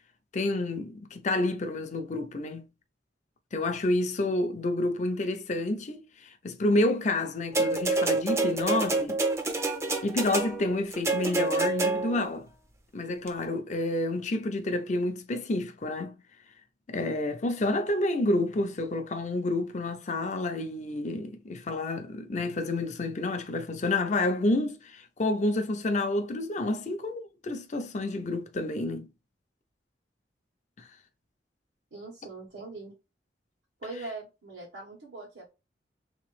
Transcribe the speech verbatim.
tem um que tá ali, pelo menos no grupo, né? Então, eu acho isso do grupo interessante. Mas pro meu caso, né? Quando a gente fala de hipnose, hipnose tem um efeito melhor individual. Mas é claro, é um tipo de terapia muito específico, né? É, funciona também em grupo, se eu colocar um grupo numa sala e, e falar, né, fazer uma indução hipnótica, vai funcionar? Vai, alguns, com alguns vai funcionar, outros não, assim como outras situações de grupo também, né? Sim, sim, entendi. Pois é, mulher, tá muito boa aqui a